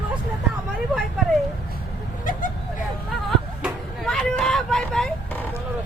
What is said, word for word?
বসলে তো আমারই ভয় করে।